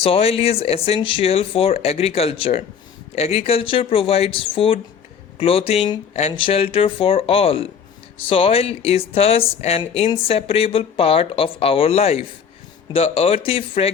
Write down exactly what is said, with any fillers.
Soil is essential for agriculture. Agriculture provides food, clothing, and shelter for all. Soil is thus an inseparable part of our life. The earthy fragrance